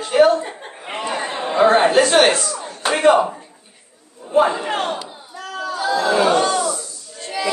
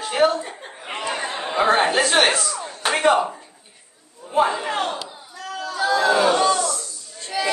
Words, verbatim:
Still? Alright, let's do this. Here we go. One.